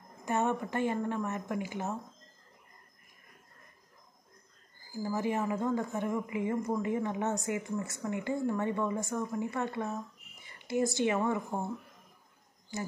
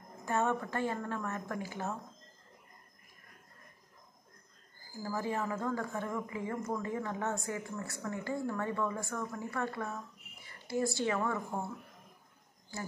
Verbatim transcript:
தேவைப்பட்டால் எண்ணெய் நம்ம ஆட் பண்ணிக்கலாம். இந்த மாதிரி ஆனதும் அந்த கருவேப்பிலையும் பூண்டையும் நல்லா சேர்த்து மிக்ஸ் பண்ணிவிட்டு இந்த மாதிரி பவுலில் சர்வ் பண்ணி பார்க்கலாம். டேஸ்டியாகவும் இருக்கும்.